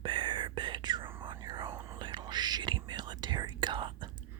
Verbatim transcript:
spare bedroom on your own little shitty military cot.